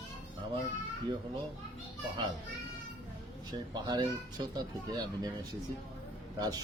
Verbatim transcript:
আমার প্রিয় হলো পাহাড়। সেই পাহাড়ের উচ্চতা থেকে আমি নেমে এসেছি তার